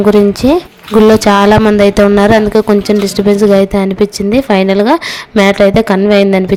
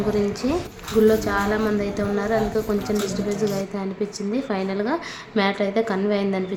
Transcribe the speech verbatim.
గురించి గుళ్ళో చాలా మంది అయితే ఉన్నారు, అందుకే కొంచెం డిస్టర్బెన్స్గా అయితే అనిపించింది. ఫైనల్గా మ్యాటర్ అయితే కన్వే అయింది అనిపించింది.